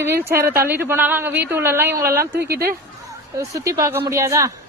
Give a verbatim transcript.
Wheel சேரை தள்ளிட்டு போனாலும் அங்க வீட்டு உள்ள எல்லாம் இவங்களெல்லாம் தூக்கிட்டு சுத்தி பார்க்க முடியாதா?